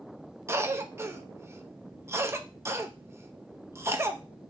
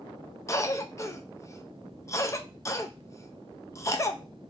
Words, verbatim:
(no speech)